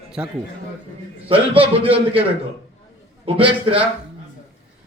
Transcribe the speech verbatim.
ಚಾಕು ಸ್ವಲ್ಪ ಬುದ್ಧಿವಂತಿಕೆ ಬೇಕು. ಉಪಯೋಗಿಸ್ತೀರಾ?